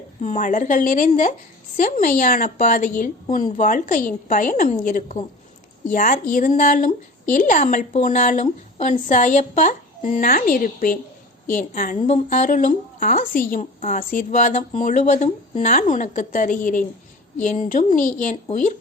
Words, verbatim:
மலர்கள் நிறைந்த செம்மையான பாதையில் உன் வாழ்க்கையின் பயணம் இருக்கும். யார் இருந்தாலும் இல்லாமல் போனாலும் உன் சாயப்பா நான் இருப்பேன். என் அன்பும் அருளும் ஆசியும் ஆசீர்வாதம் முழுவதும் நான் உனக்கு தருகிறேன். என்றும் நீ என் உயிர்